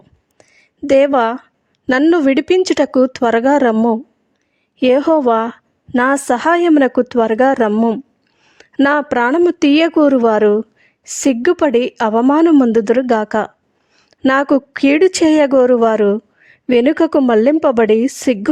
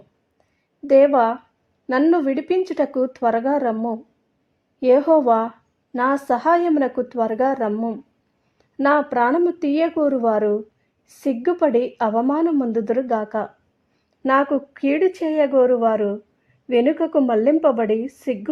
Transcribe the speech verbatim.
దేవా, నన్ను విడిపించుటకు త్వరగా రమ్ము. యెహోవా, నా సహాయమునకు త్వరగా రమ్ము. నా ప్రాణము తీయగోరువారు సిగ్గుపడి అవమానమొందుదురుగాక. నాకు కీడు చేయగోరువారు వెనుకకు మళ్లింపబడి సిగ్గు